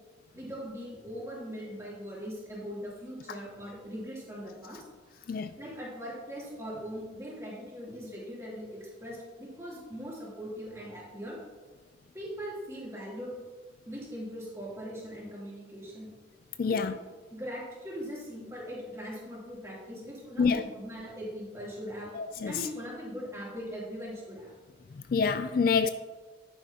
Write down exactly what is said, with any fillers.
without being overwhelmed by worries about the future or regrets from the past. Yeah. Like at workplace or home, where gratitude is regularly expressed because more supportive and happier, people feel valued, which improves cooperation and communication. Yeah. Gratitude is a simple yet transformative practice. It's one of the Yeah. good manner that people should have, and it's Yes. one of the good habit everyone should have. Yeah. Next.